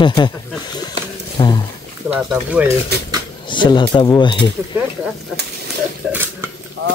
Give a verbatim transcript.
Selata buai. Selata buai.